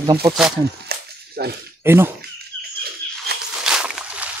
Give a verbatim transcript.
Dampot sa akin. Saan? Ayun o.